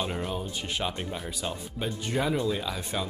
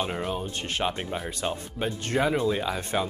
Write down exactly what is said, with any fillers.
on her own. She's shopping by herself. But generally, I've found